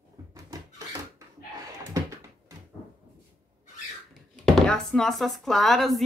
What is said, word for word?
As nossas claras